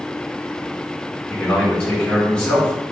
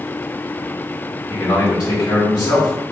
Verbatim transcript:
Eli would take care of himself.